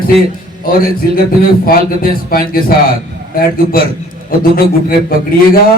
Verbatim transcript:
से और एक्सेल करते हुए फॉल करते हैं स्पाइन के साथ मैट के ऊपर और दोनों घुटने पकड़िएगा।